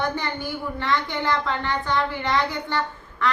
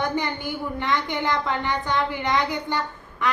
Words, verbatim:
सर्वज्ञांनी गुन्हा केला, पाण्याचा विडा घेतला